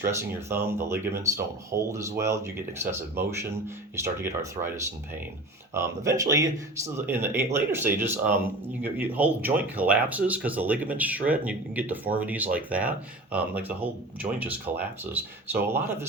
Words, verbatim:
Stressing your thumb, the ligaments don't hold as well. You get excessive motion. You start to get arthritis and pain. Um, eventually, in the later stages, um, you, you, whole joint collapses because the ligaments shred, and you can get deformities like that. Um, like the whole joint just collapses. So a lot of this